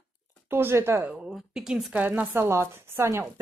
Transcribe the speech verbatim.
Тоже это пекинская на салат. Саня